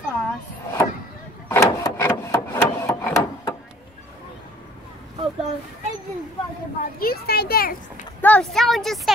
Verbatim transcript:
fast. Hold on. This is about you say this. No, Sarah just said.